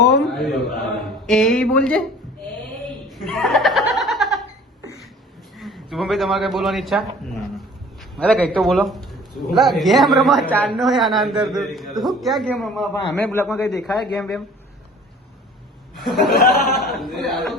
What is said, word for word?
ए बोलजे शुभम भाई તમારે કઈ બોલવાની ઈચ્છા અરે કઈક તો બોલો ગેમ રમવા ચાંદનો આના અંદર તું ક્યાં ગેમ રમવા અમે બ્લોકમાં કઈ દેખાય ગેમ બેમ